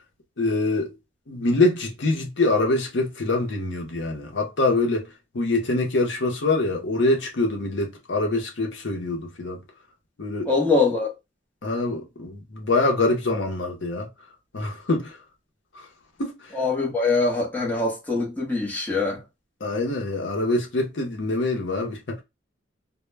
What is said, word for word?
Ee, Millet ciddi ciddi arabesk rap filan dinliyordu yani. Hatta böyle bu yetenek yarışması var ya, oraya çıkıyordu millet, arabesk rap söylüyordu filan. Böyle Allah Allah. ha, bayağı garip zamanlardı ya. Abi bayağı ha- hani hastalıklı bir iş ya. Aynen ya, arabesk rap de dinlemeyelim abi.